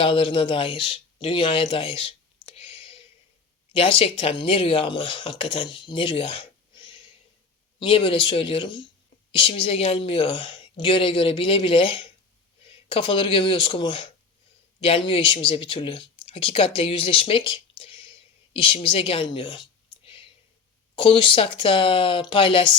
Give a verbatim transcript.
Rüyalarına dair, dünyaya dair. Gerçekten ne rüya ama hakikaten ne rüya. Niye böyle söylüyorum? İşimize gelmiyor. Göre göre bile bile kafaları gömüyoruz kuma. Gelmiyor işimize bir türlü. Hakikatle yüzleşmek işimize gelmiyor. Konuşsak da, paylaşsak